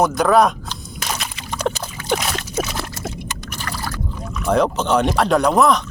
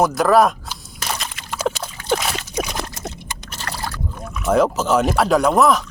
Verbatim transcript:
Mudra. Ayaw, pag-anim. Ah, dalawa.